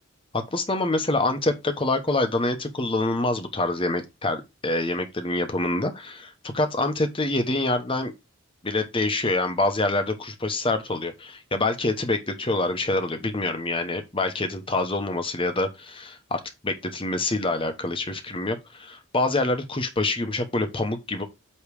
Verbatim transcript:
Haklısın ama mesela Antep'te kolay kolay dana eti kullanılmaz bu tarz yemek ter- e, yemeklerin yapımında. Fakat Antep'te yediğin yerden bile değişiyor. Yani bazı yerlerde kuşbaşı sert oluyor. Ya belki eti bekletiyorlar, bir şeyler oluyor. Bilmiyorum yani. Belki etin taze olmamasıyla ya da artık bekletilmesiyle alakalı hiçbir fikrim yok. Bazı yerlerde kuşbaşı yumuşak böyle pamuk gibi.